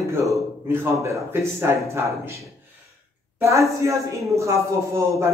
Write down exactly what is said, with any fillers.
میخوام برم، خیلی سریعتر میشه. بعضی از این مخففا برای